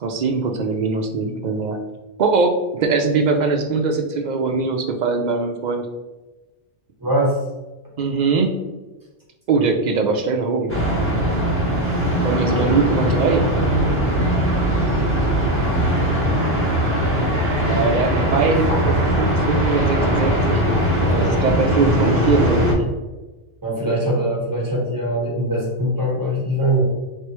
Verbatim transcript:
Doch sieben Prozent im Minus liegt dann ja. Oh oh, der S und P fünfhundert ist unter siebzig Euro im Minus gefallen bei meinem Freund. Was? Mhm. Oh, der geht aber schnell nach oben. Kommt jetzt bei null Komma drei. Aber der hat bei fünfhundertsechsundsechzig. Das ist gerade bei fünfhundertvierundvierzig. Ja, vielleicht hat er, vielleicht hat die ja die Investmentbank euch nicht rein.